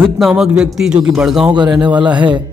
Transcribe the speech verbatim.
रोहित नामक व्यक्ति जो कि बड़गांव का रहने वाला है